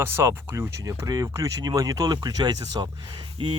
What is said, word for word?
САП включення. При включенні магнітоли включається САП. І